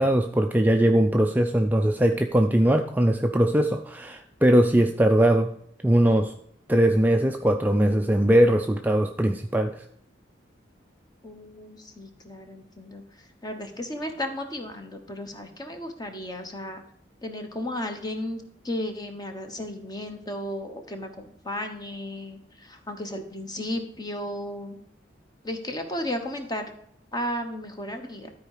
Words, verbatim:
porque ya lleva un proceso, entonces hay que continuar con ese proceso. Pero sí es tardado unos tres meses, cuatro meses en ver resultados principales. Oh, sí, claro, entiendo. La verdad es que sí me estás motivando, pero sabes que me gustaría, o sea, tener como a alguien que me haga seguimiento o que me acompañe, aunque sea al principio. ¿Crees que le podría comentar a mi mejor amiga?